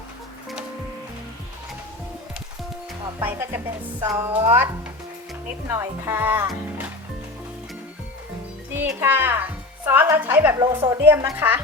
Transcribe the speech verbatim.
ต่อไปก็จะเป็นซอสนิดหน่อยค่ะนี่ค่ะซอสเราใช้แบบโลโซเดียมนะคะ